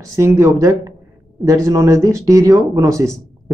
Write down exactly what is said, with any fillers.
seeing the object, that is known as the stereognosis.